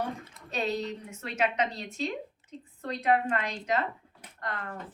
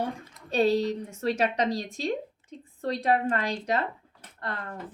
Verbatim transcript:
এই সোয়েটারটা নিয়েছি, ঠিক সোয়েটার না এটা